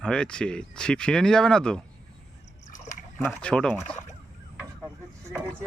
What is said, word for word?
হয়েছে। ছিপ ছিঁড়ে নিয়ে যাবে না তো? না, ছোট মাছ।